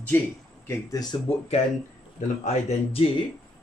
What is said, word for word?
J. Okay, kita sebutkan dalam I dan J